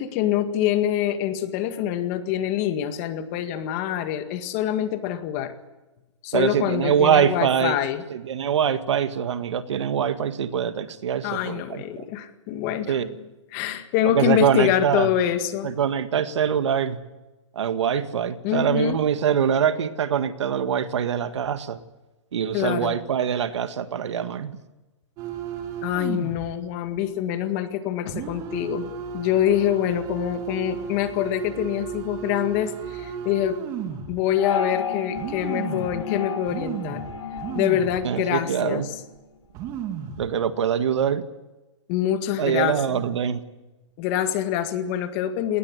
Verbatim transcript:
que no tiene en su teléfono, él no tiene línea, o sea, él no puede llamar, él, es solamente para jugar. Pero Solo si cuando tiene tiene wifi, wifi. si tiene wifi, sus amigos tienen wifi, sí puede textear. Ay, no me diga. Bueno, sí, tengo que investigar conecta, todo eso. Se conecta el celular al wifi. O sea, uh-huh. Ahora mismo mi celular aquí está conectado al wifi de la casa y usa claro. el wifi de la casa para llamar. Ay, no, Juan, viste, menos mal que conversé contigo. Yo dije, bueno, como, como me acordé que tenías hijos grandes, dije, voy a ver qué, qué, me puedo, qué me puedo orientar. De verdad, sí, gracias. Claro. Lo que lo pueda ayudar. Muchas gracias. Gracias, gracias. Bueno, quedo pendiente.